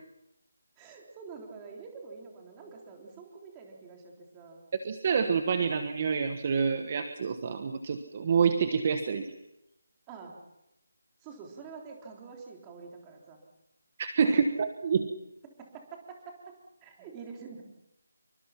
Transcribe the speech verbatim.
そうなのかな、入れてもいいのかな、なんかさ、嘘っこみたいな気がしちゃってさ。やそしたらそのバニラの匂いがするやつをさ、もうちょっと、もう一滴増やしたらいいじああ、そうそう、それはね、かぐわしい香りだからさ、ゃん。入れるんだ。